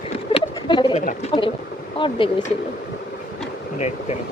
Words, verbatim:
অর্ধেক হয়েছিল।